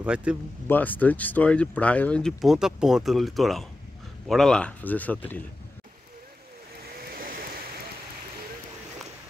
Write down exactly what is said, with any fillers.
Vai ter bastante história de praia de ponta a ponta no litoral. Bora lá fazer essa trilha.